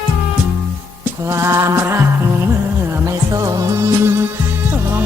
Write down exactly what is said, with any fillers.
ความรักเมื่อไม่สม